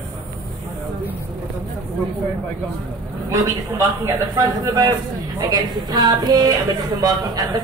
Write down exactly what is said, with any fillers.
We'll be disembarking at the front of the boat against the tab here, and we're disembarking at the